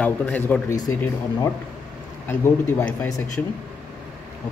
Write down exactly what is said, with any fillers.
router has got resetted or not. I'll go to the Wi-Fi section.